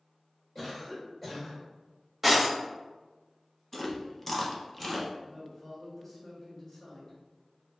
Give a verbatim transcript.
Don't follow the smoke into sight.